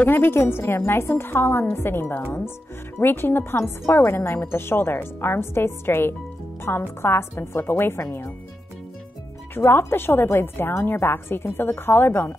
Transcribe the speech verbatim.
We're going to begin sitting up nice and tall on the sitting bones, reaching the palms forward in line with the shoulders. Arms stay straight, palms clasp and flip away from you. Drop the shoulder blades down your back so you can feel the collarbone